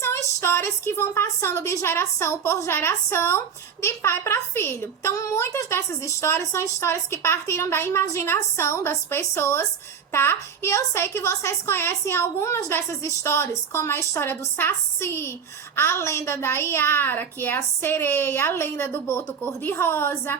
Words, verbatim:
São histórias que vão passando de geração por geração, de pai para filho. Então, muitas dessas histórias são histórias que partiram da imaginação das pessoas, tá? E eu sei que vocês conhecem algumas dessas histórias, como a história do Saci, a lenda da Iara, que é a sereia, a lenda do boto cor-de-rosa,